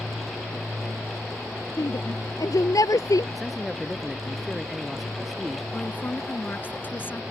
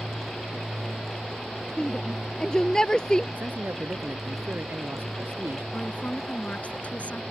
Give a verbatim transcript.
And you'll never see... Sensing her predicament and fearing anyone's prestige, I informed the monarchs that Toussaint